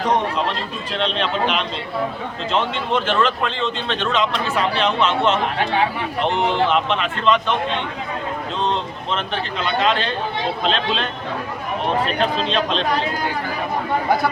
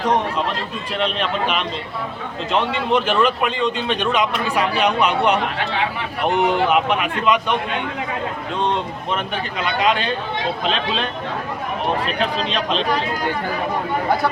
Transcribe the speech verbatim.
तो अपन YouTube channel में अपन काम में तो जौन दिन मोर जरूरत पड़ी वो दिन मैं जरूर अपन के सामने आऊँ आगू आऊँ और अपन आशीर्वाद दो कि जो मोर अंदर के कलाकार है वो फले फूले और शेखर सोनिया फले फूले। अच्छा।